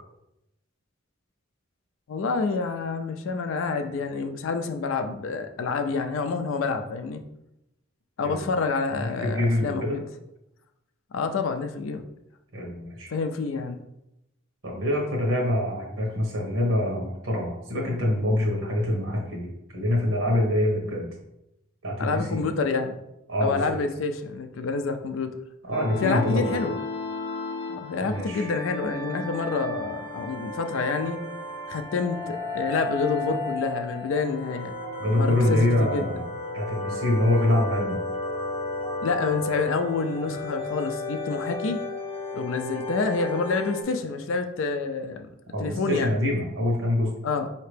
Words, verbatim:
والله يا عم هشام، انا قاعد يعني ساعات مثلا بلعب العاب، يعني عموما هو بلعب فاهمني، او مم. بتفرج على ليك في الجيمنج افلام او كده. وكده. اه طبعا ده في الجيم، مم، ماشي. فاهم فيه يعني. طب ايه اكتر لعبة عجباك مثلا، لعبة محترمة؟ سيبك انت من بابجي والحاجات اللي معاك دي، خلينا في الالعاب اللي هي اللي بجد، بتاعت البي العاب سي. الكمبيوتر يعني، اه او العاب بلاي بالظبط. ستيشن اللي بتبقى نازله على الكمبيوتر. اه في الاتنين العاب كتير يعتبروا. حلوه. آه، في العاب كتير ماشي. جدا حلوه يعني. من اخر مره او من فتره يعني ختمت آه، لعبه جاد اوف وور كلها من البدايه للنهايه. جاد اوف مر وور اللي بسلاسل كتير هي جدا. بتاعت البي سي اللي هو بيلعب بقلبه. لا، من ساعة من اول نسخه خالص جبت محاكي ونزلتها. هي تعتبر لعبه بلاي ستيشن، مش لعبه آه، اه بلاي تليفون ستيشن يعني. قديمة، اول كام جزء. اه